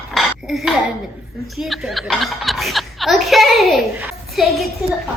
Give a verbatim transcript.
Okay, take it to the